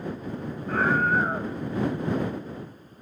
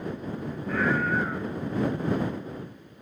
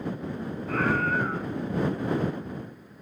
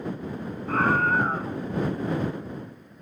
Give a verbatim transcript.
(no speech)